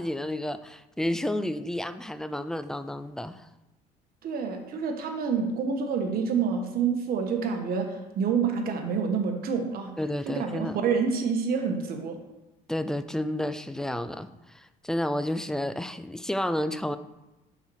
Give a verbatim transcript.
自己的那个人生履历安排的满满当当的。对，就是他们工作履历这么丰富，就感觉牛马感没有那么重啊，对对对，就感觉真的，活人气息很足。对对，真的是这样的，真的，我就是，哎，希望能成为。